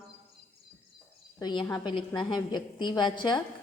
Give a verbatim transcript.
तो यहाँ पे लिखना है व्यक्तिवाचक